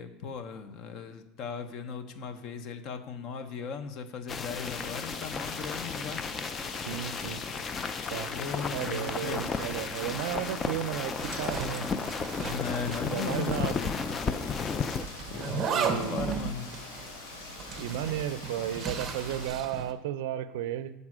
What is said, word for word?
Pô, tava vendo a última vez, ele tava com nove anos, vai fazer dez agora, ele tá nove anos já. É, não é mais nada. Agora, mano. Que maneiro, pô. Aí vai dar pra jogar altas horas com ele.